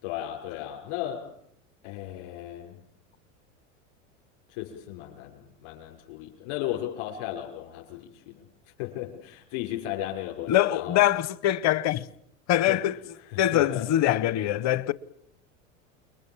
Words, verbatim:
对啊，对啊，那诶，确实是蛮难蛮难处理的。那如果说抛下老公他自己去呢，自己去参加那个婚礼，那那不是更尴尬？那变成只是两个女人在对。